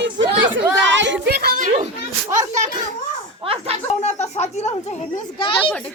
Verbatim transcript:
सजिलो हुन्छ हेर्नुहोस् गाडी